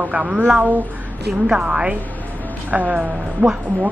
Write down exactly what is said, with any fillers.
咁嬲，點解誒？喂，我冇